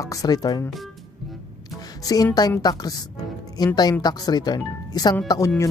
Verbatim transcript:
tax return. Si in-time tax in-time tax return, isang taon yun